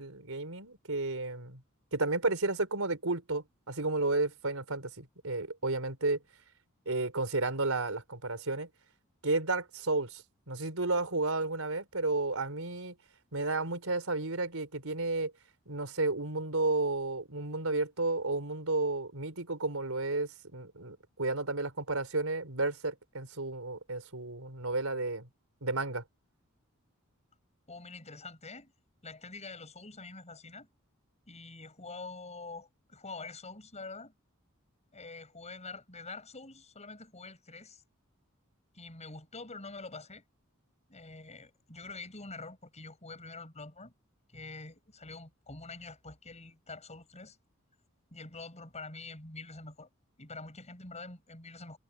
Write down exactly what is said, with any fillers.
el gaming que, que también pareciera ser como de culto, así como lo es Final Fantasy. Eh, obviamente, eh, considerando la- las comparaciones, que es Dark Souls. No sé si tú lo has jugado alguna vez, pero a mí me da mucha esa vibra que, que tiene, no sé, un mundo, un mundo abierto o un mundo mítico como lo es, mm, mm, cuidando también las comparaciones, Berserk en su, en su novela de, de manga. Oh, mira, interesante, ¿eh? La estética de los Souls a mí me fascina. Y he jugado, he jugado varios Souls, la verdad. Eh, jugué Dar- de Dark Souls, solamente jugué el tres y me gustó, pero no me lo pasé. Eh, yo creo que ahí tuve un error porque yo jugué primero el Bloodborne, que salió un- como un año después que el Dark Souls tres y el Bloodborne para mí es mil veces mejor. Y para mucha gente en verdad es es mil veces mejor.